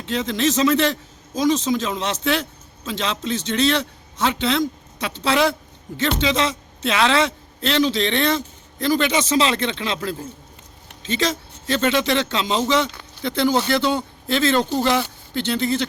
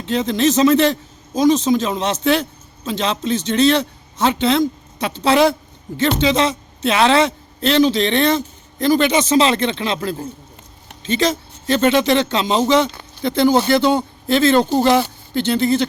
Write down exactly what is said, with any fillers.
ਅੱਗੇ ਤੇ नहीं समझते ਉਹਨੂੰ ਸਮਝਾਉਣ ਵਾਸਤੇ पंजाब पुलिस जिहड़ी है हर टाइम तत्पर है। गिफ्ट ਇਹਦਾ ਤਿਆਰ है, ये ਇਹਨੂੰ दे रहे हैं। ਇਹਨੂੰ बेटा संभाल के रखना अपने को, ठीक है। ये बेटा तेरे काम आऊगा तो तेनों अगे तो ये भी रोकूगा भी जिंदगी च